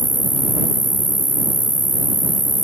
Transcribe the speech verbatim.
(no speech)